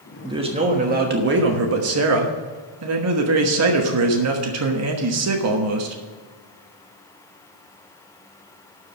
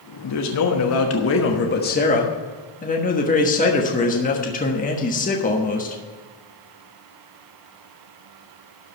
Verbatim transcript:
There's no one allowed to wait on her but Sarah, and I know the very sight of her is enough to turn Auntie sick almost.